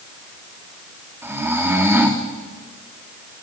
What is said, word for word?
(no speech)